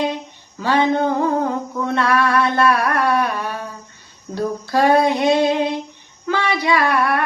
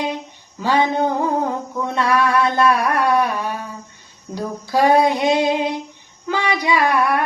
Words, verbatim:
म्हणू कुणाला दुःख हे माझ्या